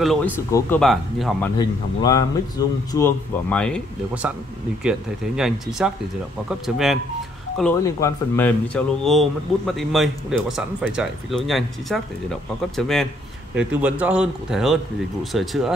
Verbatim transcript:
Các lỗi sự cố cơ bản như hỏng màn hình, hỏng loa, mic, rung, chuông, vỏ máy đều có sẵn linh kiện thay thế nhanh, chính xác từ di động cao cấp chấm vn. Các lỗi liên quan phần mềm như treo logo, mất bút, mất email cũng đều có sẵn phải chạy fix lỗi nhanh, chính xác từ di động cao cấp chấm vn. Để tư vấn rõ hơn, cụ thể hơn về dịch vụ sửa chữa